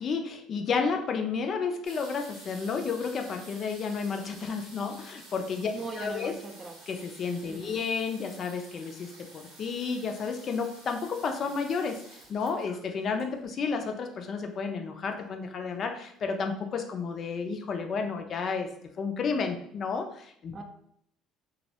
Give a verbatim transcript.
Y y ya la primera vez que logras hacerlo, yo creo que a partir de ahí ya no hay marcha atrás, ¿no? Porque ya No, ya no hay sabes marcha atrás. que se siente bien, ya sabes que lo hiciste por ti, ya sabes que no tampoco pasó a mayores, ¿no? Este, finalmente, pues sí, las otras personas se pueden enojar, te pueden dejar de hablar, pero tampoco es como de, híjole, bueno, ya, este, fue un crimen, ¿no? Ah.